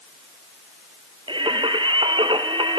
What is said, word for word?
(no speech)